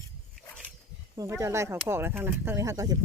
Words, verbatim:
มึงเขาจะไล่เขาคอกแล้วทั้งนั้นทั้งนี้ทั้งก็จะ